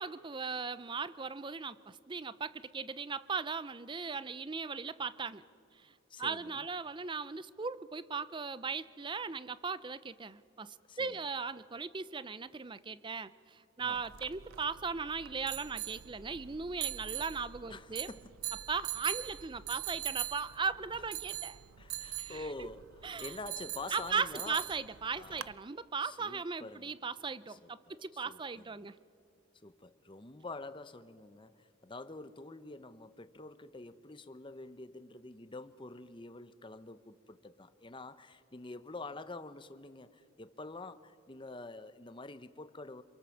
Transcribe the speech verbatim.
வகுப்பு வ மார்க் வரும்போது நான் ஃபர்ஸ்ட்டு எங்க அப்பாகிட்ட கேட்டது, எங்க அப்பா தான் வந்து அந்த இணைய வழியில பார்த்தாங்க. சரிங்க. அதனால வந்து நான் வந்து ஸ்கூலுக்கு போய் பார்க்க பயத்துல நான் எங்க அப்பாட்ட தான் கேட்டேன். ஃபர்ஸ்ட்டு சரிங்க. அந்த தொலைபேசியில நான் என்ன தெரியுமா கேட்டேன்? ஆ. நான் டென்த் பாஸ் ஆனனா இல்லையாலாம் நான் கேட்கலங்க. இன்னும் எனக்கு நல்லா ஞாபகம் இருக்கு. "அப்பா ஆங்கிலத்தில நான் பாஸ் ஆயிட்டேனாப்பா" அப்படிதான் நான் கேட்டேன். ஓ! என்னாச்சு? பாஸ் ஆ பாஸ் ஆனீங்களா? பாஸ் ஆயிட்டேன் பாஸ் ஆயிட்டேன். நம்ம பாஸ் ஆகாம எப்படி சூப்பருங்க. பாஸ் ஆயிட்டோம். தப்பிச்சு சூப்பர், பாஸ் சூப்பர். ஆயிட்டோங்க. சூப்பர். ரொம்ப அழகா சொன்னீங்கங்க. அதாவது ஒரு தோல்விய நம்ம பெற்றோர்கிட்ட எப்படி சொல்ல வேண்டியதுன்றது இடம், பொருள், ஏவல் கலந்து உட்பட்டது தான். ஏன்னா, நீங்க எவ்வளோ அழகா ஒண்ணு சொன்னீங்க. எப்பல்லாம் நீங்க இந்த மாரி ரிப்போர்ட் கார்டு